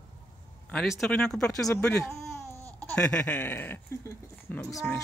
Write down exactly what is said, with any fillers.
Али сте някой парче забъди? Много смешно.